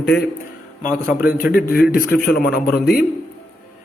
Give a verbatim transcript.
అంటే మాకు సంప్రదించండి. డిస్క్రిప్షన్లో మా నంబర్ ఉంది.